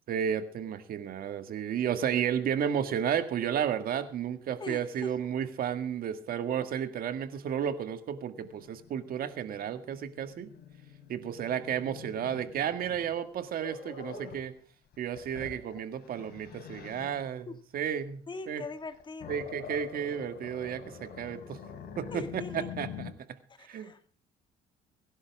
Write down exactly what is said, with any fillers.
Sí, ya te imaginas, sí. Y, o sea, y él bien emocionado, y pues yo la verdad nunca fui, ha sido muy fan de Star Wars, o sea, literalmente solo lo conozco porque pues es cultura general casi casi, y pues él acá emocionado de que, ah, mira, ya va a pasar esto y que no sé qué, y yo así de que comiendo palomitas y que, ah, sí, Sí, qué sí, sí, divertido. qué, qué, qué divertido, ya que se acabe todo.